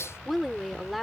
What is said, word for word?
willingly allow